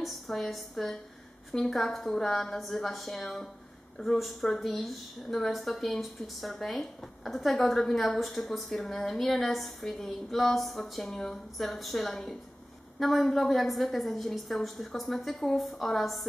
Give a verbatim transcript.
To jest szminka, która nazywa się Rouge Prodige numer sto pięć Peach Sorbet, a do tego odrobina błyszczyku z firmy Mirenes trzy D Gloss w odcieniu zero trzy La Nude. Na moim blogu jak zwykle znajdziecie listę użytych kosmetyków oraz